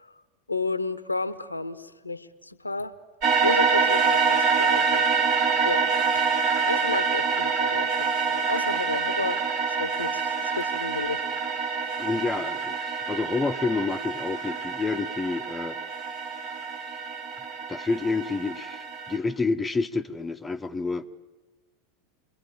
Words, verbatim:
Und Rom-Coms finde ich super. Ja, also Horrorfilme mag ich auch nicht, die irgendwie, äh, da fehlt irgendwie die, die richtige Geschichte drin, ist einfach nur